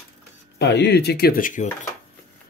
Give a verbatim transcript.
А, и этикеточки вот